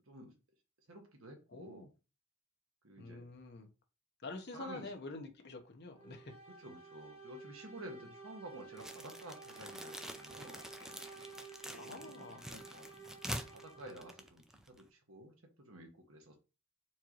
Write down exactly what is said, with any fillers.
좀 새 새롭기도 했고 어. 그 이제 음. '나름 신선하네.' 사람이 뭐 이런 느낌이셨군요. 네. 그쵸, 그쵸. 그리고 어차피 시골에 그때 처음 가 봐 제가 바닷가 앞에 살고 있었거든요. 아. 그래서 바닷가에 나가서 좀 기타도 치고 책도 좀 읽고 그래서